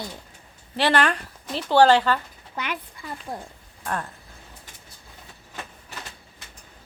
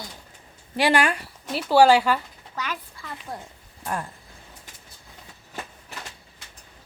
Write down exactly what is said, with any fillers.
เนี่ยนะนี่ตัวอะไรคะ grasshopper อ่า